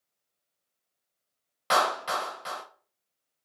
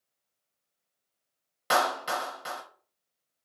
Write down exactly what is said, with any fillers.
(no speech)